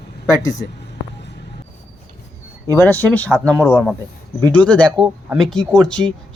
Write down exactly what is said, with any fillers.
প্র্যাকটিসে। এবার আসছি আমি সাত নম্বর ওভার মাপে। ভিডিওতে দেখো আমি কি করছি